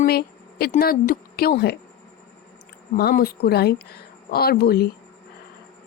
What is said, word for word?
में इतना दुख क्यों है? माँ मुस्कुराई और बोली,